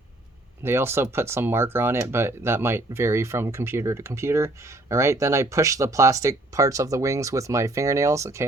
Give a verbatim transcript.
They also put some marker on it, but that might vary from computer to computer. All right, then I push the plastic parts of the wings with my fingernails, okay?